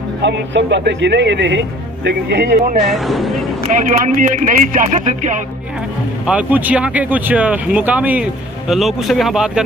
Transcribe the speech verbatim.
हम सब बातें गिनेंगे नहीं, लेकिन यही है नौजवान भी एक नई सियासत क्या होती है। कुछ यहाँ के कुछ मुकामी लोगों से भी हम बात कर